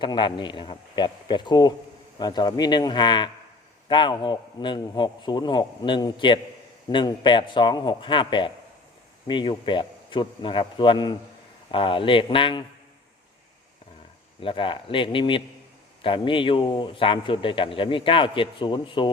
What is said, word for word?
ทั้งด้านนี้นะครับแปดแปดคู่สำหรับมีหนึ่งห้าเก้าหกหนึ่งหกศูนย์หกหนึ่งเจ็ดหนึ่งแปดสองหกห้าแปดมีอยู่แปดชุดนะครับส่วนเลขนั่งแล้วก็เลขนิมิตก็มีอยู่สามชุดด้วยกันก็มีเก้าเจ็ดศูนย์ศูนย์